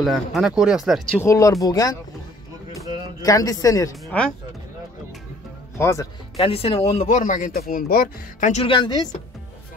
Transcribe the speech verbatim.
Mana ko'ryapsizlar, chexollar bo'lgan. Konditsioner, ha? Hozir konditsioner o'rni bor, magnitofon bor. Qancha urgan dedingiz?